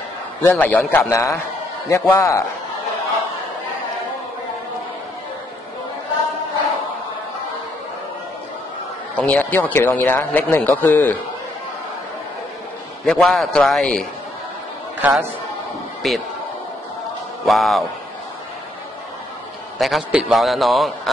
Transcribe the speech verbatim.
เลือดไหลย้อนกลับนะเรียกว่าตรงนี้นะที่เขาเขียนตรงนี้นะเลขหนึ่งก็คือเรียกว่าไตรคัสปิดวาล์วไตรคัสปิดวาล์วนะน้อง